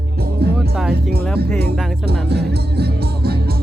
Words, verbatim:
โอ้ตายจริงแล้วเพลงดังสนั่นเลย